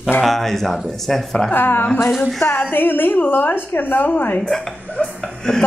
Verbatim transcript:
Ah, Isabel, você é fraca. Ah, demais. Mas não tá, tem nem lógica não, mãe.